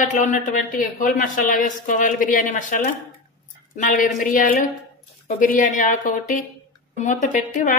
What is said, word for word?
అట్లా ఉన్నటువంటి హోల్ మసాలా వేసుకోవాలి. బిర్యానీ మసాలా నాలుగైదు మిరియాలు, ఒక బిర్యానీ ఆకు ఒకటి, మూత పెట్టి